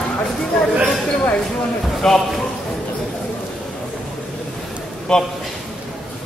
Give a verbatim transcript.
Stop. Stop.